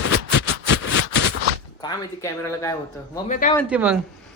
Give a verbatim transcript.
काय माहिती कॅमेराला काय होतं. मम्मी काय म्हणते मग?